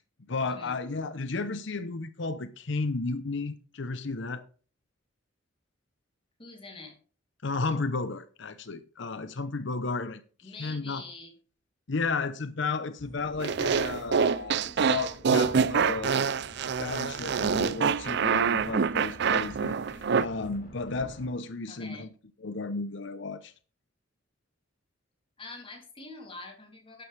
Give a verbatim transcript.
But uh, yeah, did you ever see a movie called The Caine Mutiny? Did you ever see that? Who's in it? Uh, Humphrey Bogart, actually. Uh, it's Humphrey Bogart, and I cannot. Maybe. Yeah, it's about it's about like a, uh, um, but that's the most recent okay. Humphrey Bogart movie that I watched. Um, I've seen a lot of Humphrey Bogart.